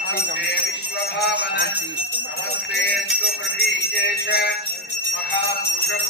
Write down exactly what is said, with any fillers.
नमस्ते विश्वभावन नमस्ते प्रभीजेश महापुरुष